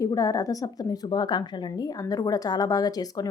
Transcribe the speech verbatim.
కూడా రథసప్తమి శుభాకాంక్షలండి. అందరూ కూడా చాలా బాగా చేసుకొని